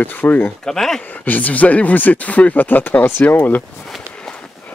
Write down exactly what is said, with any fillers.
Étouffer. Comment? J'ai dit vous allez vous étouffer, faites attention là.